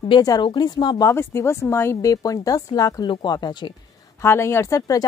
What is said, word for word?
બે હજાર ઓગણીસમાં બાવીસ દિવસમાં બે પોઈન્ટ દસ લાખ લોકો આવ્યા છે. હાલ અહીં અડસઠ પ્રજા